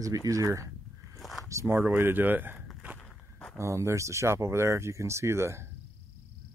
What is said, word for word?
This would be easier, smarter way to do it. Um, there's the shop over there. If you can see the